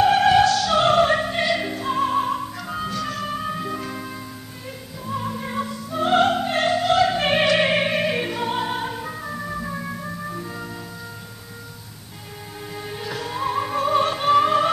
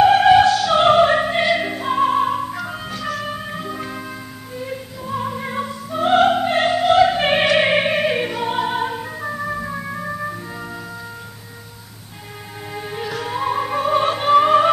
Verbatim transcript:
(no speech)